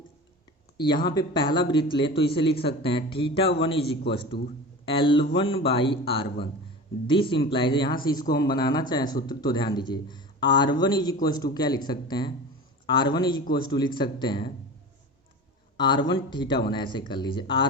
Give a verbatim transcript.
यहाँ पे पहला वृत्त ले तो इसे लिख सकते हैं theta one is equal to L one by are one. This implies, यहाँ से इसको हम बनाना चाहें सूत्र तो ध्यान दीजिए, are one is equal to क्या लिख सकते हैं, are one is equal to लिख सकते हैं आर वन थीटा वन, ऐसे कर लीजिए आर